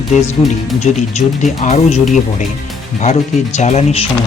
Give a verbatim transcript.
দেশগুলি যদি যুদ্ধে আরও জড়িয়ে পড়ে, ভারতের জ্বালানির সমস্যা